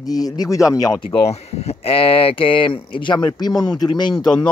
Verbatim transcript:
di liquido amniotico, eh, che è, diciamo, il primo nutrimento